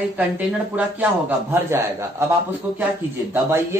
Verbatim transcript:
Container पूरा क्या होगा, भर जाएगा। अब आप उसको क्या कीजिए, दबाइए